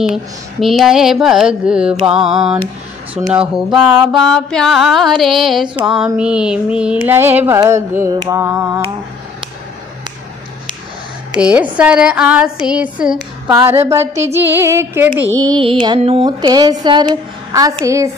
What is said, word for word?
मिलाए भगवान। सुनहु बाबा प्यारे स्वामी मिलाए भगवान। तेसर आशीष पार्वती जी के दियनु तेसर आशीष